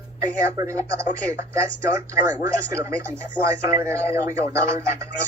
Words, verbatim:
happening. Okay, that's done. All right, we're just gonna make you fly through it, and here we go. Another